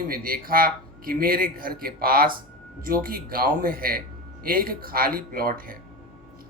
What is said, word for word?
में देखा कि मेरे घर के पास, जो कि गांव में है, एक खाली प्लॉट है।